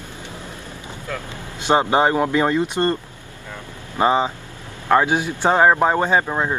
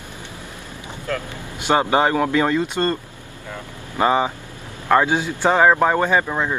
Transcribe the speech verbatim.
What's up? What's up, dog? You want to be on YouTube? No. Nah. All right, just tell everybody what happened right here.